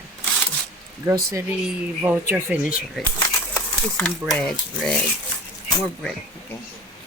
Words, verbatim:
Grocery voucher finished already. Some bread, bread, more bread, okay?